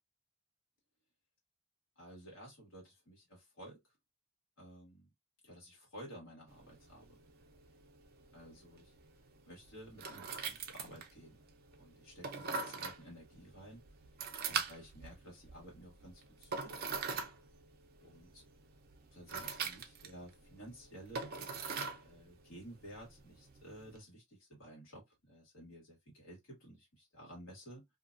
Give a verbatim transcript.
Also, erst mal bedeutet für mich Erfolg, ähm, ja, dass ich Freude an meiner Arbeit habe. Also, ich möchte mit einem Ziel zur Arbeit gehen und ich stecke da viel Zeit und Energie rein, äh, weil ich merke, dass die Arbeit mir auch ganz viel zurückgibt. Und tatsächlich ist für mich der finanzielle, äh, Gegenwert nicht, äh, das Wichtigste bei einem Job, ne, dass er mir sehr viel Geld gibt und ich mich daran messe.